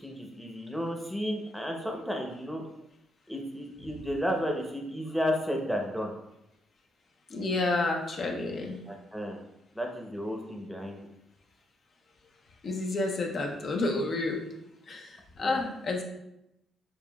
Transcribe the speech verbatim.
think it's easy. You know, seeing and sometimes you know it's it, it, that's why they say easier said than done. Yeah, actually. Uh, that is the whole thing behind it. It's easier said than done. Oh, real. Yeah. Ah, it's